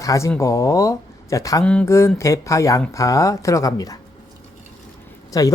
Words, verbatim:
다진 거. 자, 당근, 대파, 양파 들어갑니다. 자,